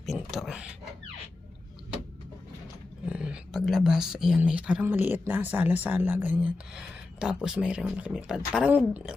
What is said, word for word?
pinto. Paglabas, ayan, may parang maliit na sala-sala, ganyan. Tapos mayroon kami, parang